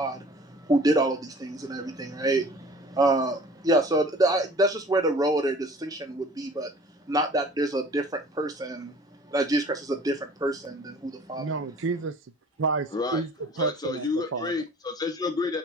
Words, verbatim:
God who did all of these things and everything, right? Uh, yeah, so th- I, that's just where the role or distinction would be, but not that there's a different person, that Jesus Christ is a different person than who the Father No, is. Jesus Christ Right. is the So, so person of you the Father. agree. So since you agree that